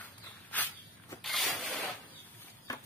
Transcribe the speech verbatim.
(no speech)